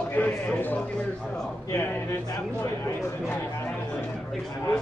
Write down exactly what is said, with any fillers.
Yeah, and at that point, I